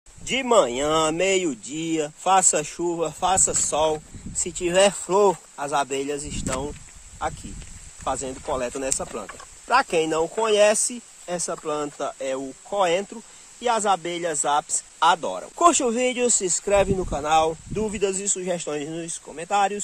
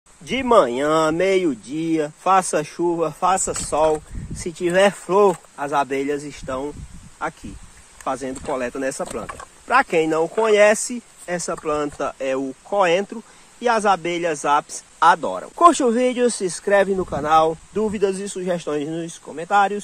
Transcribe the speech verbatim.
De manhã, meio-dia, faça chuva, faça sol, se tiver flor, as abelhas estão aqui, fazendo coleta nessa planta. Para quem não conhece, essa planta é o coentro e as abelhas apis adoram. Curte o vídeo, se inscreve no canal, dúvidas e sugestões nos comentários.